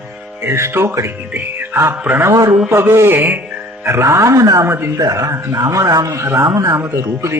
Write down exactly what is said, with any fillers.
ಎಷ್ಟೋ ಕಡೆ ಇದೆ. ಆ ಪ್ರಣವ ರೂಪವೇ ರಾಮನಾಮದಿಂದ ನಾಮರಾಮ ರಾಮನಾಮದ ರೂಪದಿಂದ